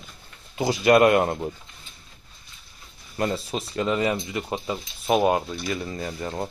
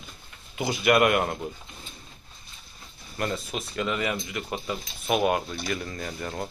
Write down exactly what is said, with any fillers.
tug'ish jarayoni bo'ldi. Mana so'skalari ham juda katta sovordi, yelinni ham jonivor.